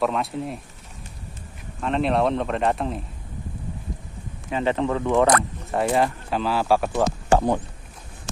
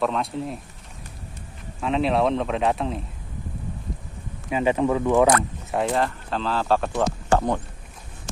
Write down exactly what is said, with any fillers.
Formasi nih. Mana nih lawan belum pada datang nih. Yang datang baru dua orang. Saya sama Pak Ketua, Pak Mul.